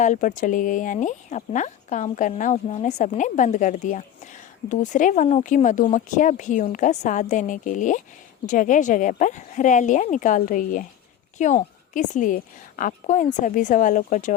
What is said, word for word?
जाल पर चली गई, यानी अपना काम करना उन्होंने सबने बंद कर दिया। दूसरे वनों की मधुमक्खियाँ भी उनका साथ देने के लिए जगह जगह पर रैलियाँ निकाल रही है। क्यों, किस लिए? आपको इन सभी सवालों का जवाब